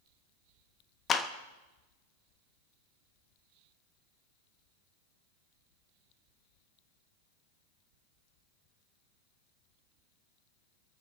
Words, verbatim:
(no speech)